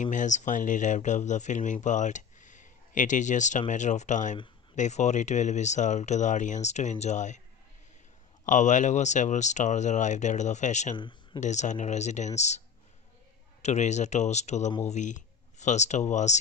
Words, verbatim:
team has finally wrapped up the filming part. It is just a matter of time before it will be served to the audience to enjoy. A while ago, several stars arrived at the fashion designer residence to raise a toast to the movie. First up was